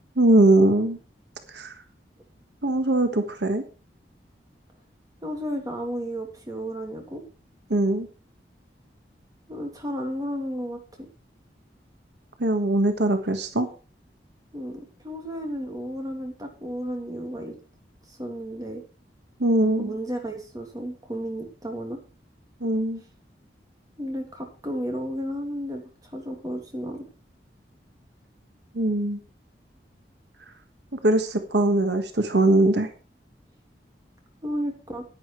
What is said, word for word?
음, 평소에도 그래? 평소에도 아무 이유 없이 우울하냐고? 응, 잘 안 그러는 것 같아. 그냥 오늘따라 그랬어? 음, 평소에는 우울하면 딱 우울한 이유가 있었는데, 뭐 응, 문제가 있어서 고민이 있다거나. 응, 근데 가끔 이러긴 하는데 막 자주 그러진 않아. 응. 왜 그랬을까? 오늘 날씨도 좋았는데. 그러니까